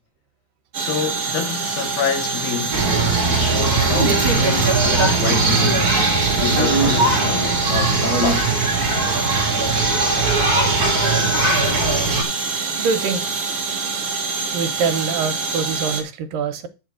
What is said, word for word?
So that surprised me. It shows how humans react quietly, regardless of our limits. Do you think we tell our stories honestly to ourselves?